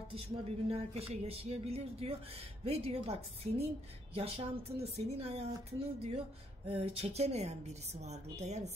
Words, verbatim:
tartışma, bir münakaşa yaşayabilir diyor. Ve diyor bak senin yaşantını, senin hayatını diyor çekemeyen birisi var burada. Yani